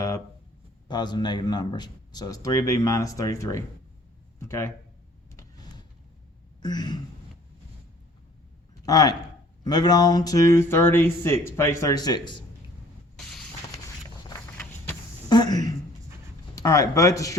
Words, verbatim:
uh, positive and negative numbers. So it's three b minus thirty-three. Okay. All right. Moving on to thirty-six, page thirty-six. All right, but to